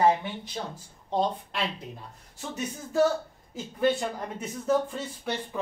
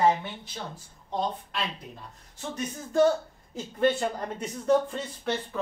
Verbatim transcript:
dimensions of antenna. So this is the equation, I mean this is the free space